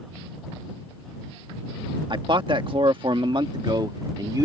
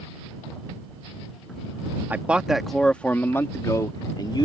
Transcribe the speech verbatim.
I bought that chloroform a month ago and you